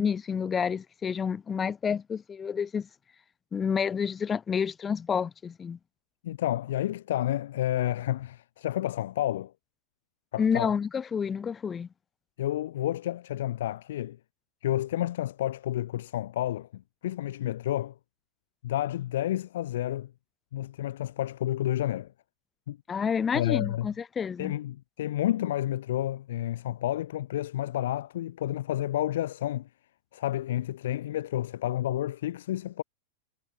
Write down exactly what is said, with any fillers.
nisso, em lugares que sejam o mais perto possível desses meios de, tra- meios de transporte, assim. Então, e aí que tá, né? É, Você já foi para São Paulo, Não, capital? nunca fui, nunca fui. Eu vou te te adiantar aqui que o sistema de transporte público de São Paulo, principalmente metrô, dá de dez a zero no sistema de transporte público do Rio de Janeiro. Ah, eu imagino, com certeza. Tem, tem muito mais metrô em São Paulo e por um preço mais barato e podendo fazer baldeação, sabe, entre trem e metrô. Você paga um valor fixo e você